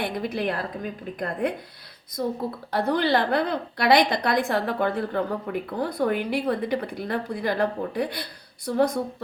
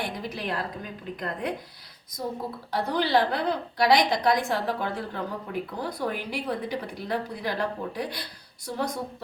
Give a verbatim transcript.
எங்கள் வீட்டில் யாருக்குமே பிடிக்காது. ஸோ குக் அதுவும் இல்லாமல் கடாய் தக்காளி சாதம் தான் குழந்தைங்களுக்கு ரொம்ப பிடிக்கும். ஸோ இன்றைக்கி வந்துட்டு பார்த்திங்கன்னா புதினாலாம் போட்டு சும்மா சூப்பர்